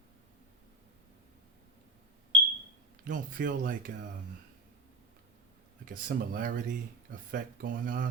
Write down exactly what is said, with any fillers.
You don't feel like um, like a similarity effect going on?